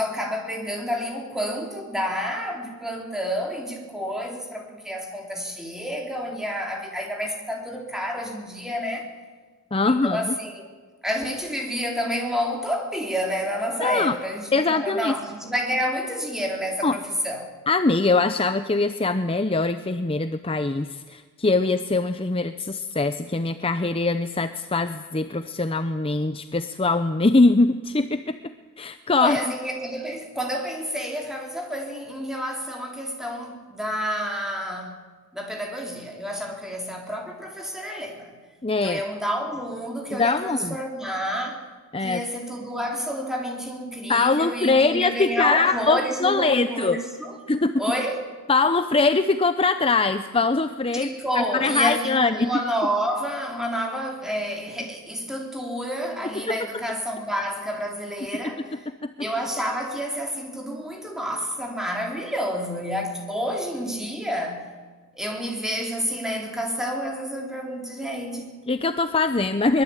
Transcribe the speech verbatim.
acaba pegando ali o quanto dá de plantão e de coisas para porque as contas chegam e a, ainda mais que tá tudo caro hoje em dia, né? Uhum. Então, assim, a gente vivia também uma utopia, né, na nossa Não, época. A gente exatamente. Falava, nossa, a gente vai ganhar muito dinheiro nessa oh, profissão. Amiga, eu achava que eu ia ser a melhor enfermeira do país, que eu ia ser uma enfermeira de sucesso, que a minha carreira ia me satisfazer profissionalmente, pessoalmente. Foi assim, quando, eu pensei, quando eu pensei, foi a mesma coisa em, em relação à questão da, da pedagogia. Eu achava que eu ia ser a própria professora Helena. É. Que eu ia mudar o mundo, que eu ia transformar, é. que ia ser tudo absolutamente incrível. Paulo Freire ia ficar obsoleto. Oi? Paulo Freire ficou para trás. Paulo Freire ficou para uma nova, uma nova é, estrutura ali na educação básica brasileira. Eu achava que ia ser assim tudo muito, nossa, maravilhoso. E hoje em dia eu me vejo assim na educação e às vezes eu me pergunto, gente, o que, que eu tô fazendo?